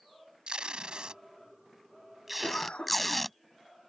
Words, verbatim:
(no speech)